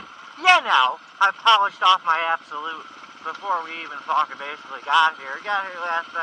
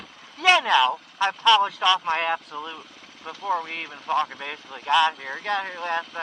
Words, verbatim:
Yeah, now, I polished off my Absolute before we even fucking basically got here. Got here last night.